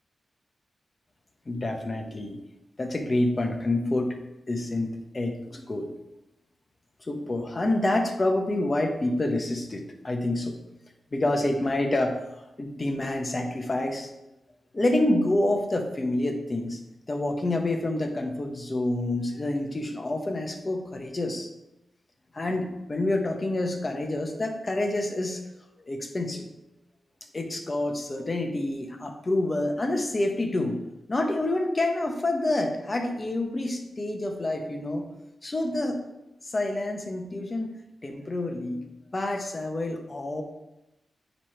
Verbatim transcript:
Definitely. That's a great point. Comfort isn't a goal. Super. And that's probably why people resist it. I think so. Because it might uh, demand sacrifice. Letting go of the familiar things, the walking away from the comfort zones, the intuition often asks for courageous. And when we are talking as courageous, that courageous is expensive. It costs certainty, approval, and the safety too. Not everyone can afford that at every stage of life, you know. So the silence intuition temporarily, but survival